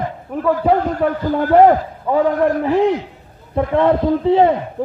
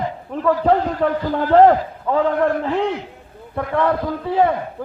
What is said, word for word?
उनको जल्द से जल्द सुना दे। और अगर नहीं सरकार सुनती है तो